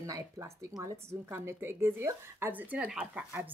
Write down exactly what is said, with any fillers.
ناي بلاستيك مالت زون كان نتجزئه أبزتنا الحركة أبز